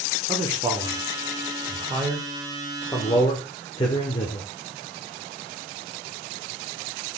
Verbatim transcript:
Others follow me. Some higher, some lower, hither and thither.